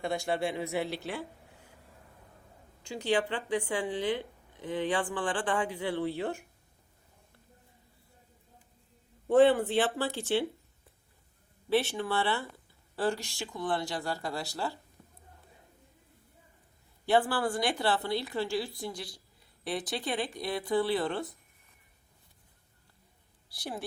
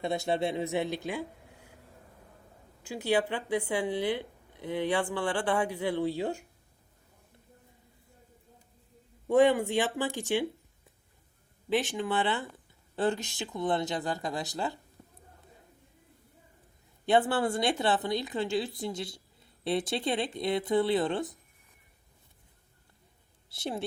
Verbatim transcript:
Arkadaşlar ben özellikle. Çünkü yaprak desenli yazmalara daha güzel uyuyor. Boyamızı yapmak için beş numara örgü şişi kullanacağız arkadaşlar. Yazmamızın etrafını ilk önce üç zincir çekerek tığlıyoruz. Şimdi